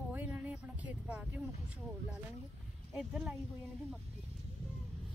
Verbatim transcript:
ਉਹ ਇਹਨਾਂ ਨੇ ਆਪਣਾ ਖੇਤ ਪਾ ਕੇ ਹੁਣ ਕੁਛ ਹੋਰ ਲਾ ਲੈਣਗੇ। ਇੱਧਰ ਲਾਈ ਹੋਈ ਇਹਨਾਂ ਦੀ ਮੱਕੀ।